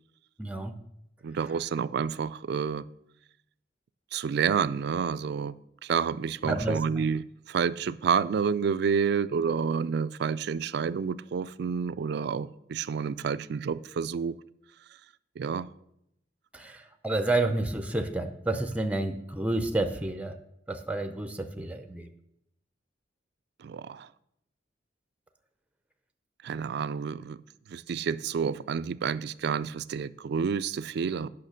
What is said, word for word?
Ja. Um daraus dann auch einfach, äh, zu lernen, ne? Also, klar habe ich Ja, auch schon das mal die falsche Partnerin gewählt oder 'ne falsche Entscheidung getroffen oder auch mich schon mal in 'nem falschen Job versucht. Ja. Aber sei doch nicht so schüchtern. Was ist denn dein größter Fehler? Was war dein größter Fehler im Leben? Boah. Keine Ahnung, wü wü wüsste ich jetzt so auf Anhieb eigentlich gar nicht, was der größte Fehler